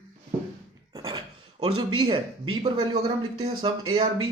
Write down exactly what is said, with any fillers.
और जो बी है, बी पर वैल्यू अगर हम लिखते हैं सम ए आर बी,